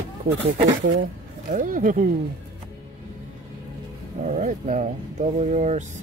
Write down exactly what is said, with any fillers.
Cool, cool, cool, cool. Oh. All right now, W R C.